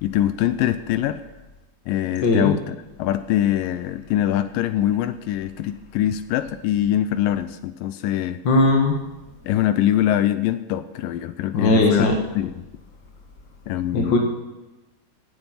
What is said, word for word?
y te gustó Interstellar, eh, te va a Sí, gustar. Aparte, tiene dos actores muy buenos que es Chris Chris Pratt y Jennifer Lawrence. Entonces, mm, es una película bien, bien top, creo yo. Creo que les fue esa. bastante bien. Y Em, ju-